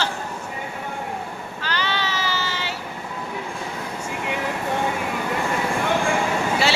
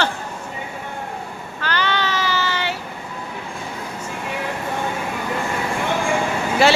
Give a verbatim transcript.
Hi!